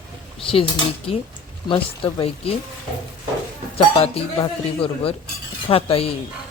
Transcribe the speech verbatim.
शिजली की मस्तपैकी चपाती भाकरीबरोबर खाता येईल.